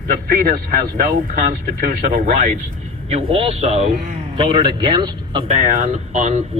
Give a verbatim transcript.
The fetus has no constitutional rights. You also voted against a ban on